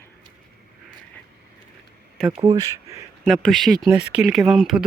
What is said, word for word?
Також напишіть, наскільки вам подобається.